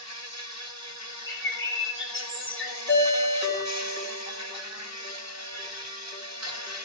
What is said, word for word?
(no speech)